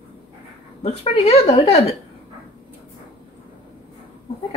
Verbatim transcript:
Looks pretty good though, doesn't it?